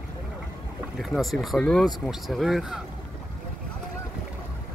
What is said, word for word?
נכנס עם חלוץ כמו שצריך.